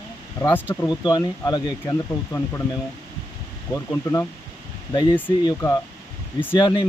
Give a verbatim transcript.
రాష్ట్ర ప్రభుత్వాన్ని అలాగే కేంద్ర ప్రభుత్వాన్ని కూడా మేము కోరుకుంటున్నాం. దయచేసి ఈ యొక్క విషయాన్ని